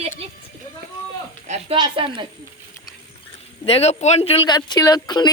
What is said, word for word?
এত আসান নাকি? দেখো পঞ্চুল কাটছিল।